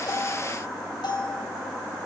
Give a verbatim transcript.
(no speech)